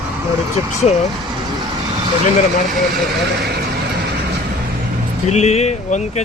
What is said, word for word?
ನೋಡಿ ಚಿಪ್ಸು ಎಲ್ಲಿಂದ ಮಾಡ್ತಾರೆ. ಇಲ್ಲಿ ಒಂದು ಕೆ